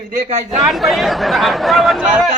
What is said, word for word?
દેખાય છે